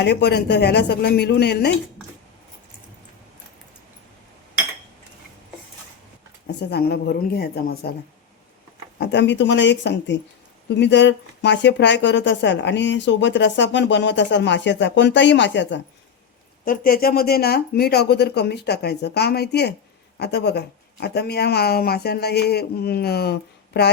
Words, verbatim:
आलेपर्यंत ह्याला सगळं मिळून येईल नाही. असं चांगला भरून घ्यायचा मसाला. आता मी तुम्हाला एक सांगते, तुम्ही जर मासे फ्राय करत असाल आणि सोबत रस्सा पण बनवत असाल माशाचा, कोणताही माशाचा, तर त्याच्यामध्ये ना मीठ अगोदर कमीच टाकायचं. का माहिती आहे? आता बघा, आता मी या मा माशांना हे